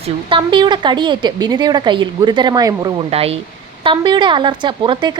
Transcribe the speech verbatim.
തമ്പിയുടെ കടിയേറ്റ് ബിനിതയുടെ കയ്യിൽ ഗുരുതരമായ മുറിവുണ്ടായി. തമ്പിയുടെ അലർച്ച പുറത്തേക്ക്